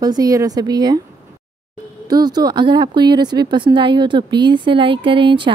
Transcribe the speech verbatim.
Simple सी ये recipe है। दोस्तों अगर आपको ये रेसिपी पसंद आई हो तो प्लीज़ इसे लाइक करें।